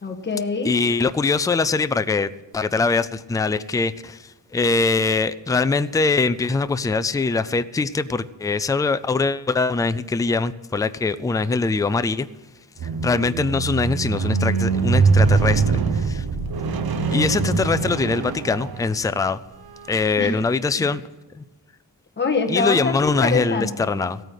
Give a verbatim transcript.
Ok. Y lo curioso de la serie, para que, para que te la veas al final, es que eh, realmente empiezan a cuestionar si la fe existe porque esa aure- aureola, un ángel que le llaman, que fue la que un ángel le dio a María, realmente no es un ángel, sino es un, extra- un extraterrestre. Y ese extraterrestre lo tiene el Vaticano encerrado eh, en una habitación Oye, y está lo llaman bastante un ángel interesante. desterranado.